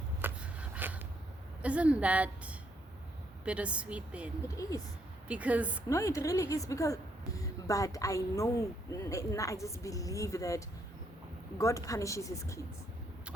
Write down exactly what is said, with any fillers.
Isn't that bittersweet then? It is. Because... No, it really is because... But I know, I just believe that God punishes his kids.